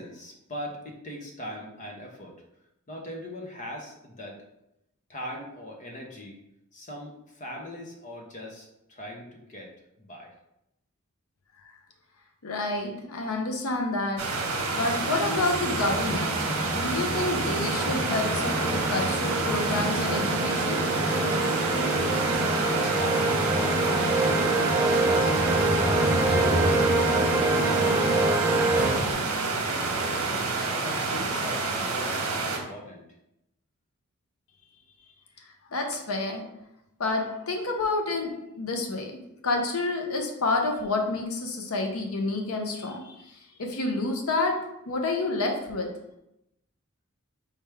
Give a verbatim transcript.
but it takes time and effort. Not everyone has that time or energy. Some families are just trying to get by. Right, I understand that. But what about the government? Do you think they should help support cultural programs and education? Financial support is important. That's fair. But think about it this way culture is part of what makes a society unique and strong. If you lose that, what are you left with?